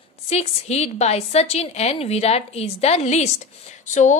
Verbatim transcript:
six hit by Sachin and Virat is the least. So